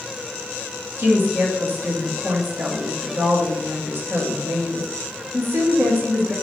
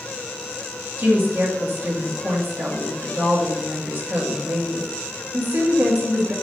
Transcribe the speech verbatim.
Jimmy Scarecrow stood in the corn stubble with the doll baby under his coat and waited. And soon Betsy was